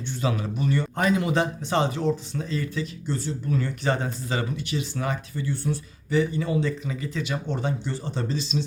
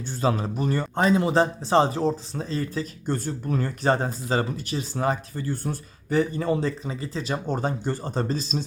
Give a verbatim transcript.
cüzdanları bulunuyor. Aynı model ve sadece ortasında AirTag gözü bulunuyor ki zaten sizlere bunun içerisinden aktif ediyorsunuz ve yine onu da ekrana getireceğim. Oradan göz atabilirsiniz.